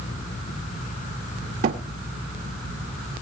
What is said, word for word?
(no speech)